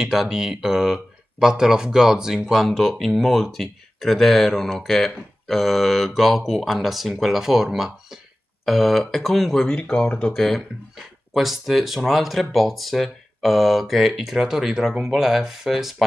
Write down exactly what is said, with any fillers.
uscita di uh, Battle of Gods, in quanto in molti crederono che uh, Goku andasse in quella forma. Uh, e comunque vi ricordo che queste sono altre bozze uh, che i creatori di Dragon Ball F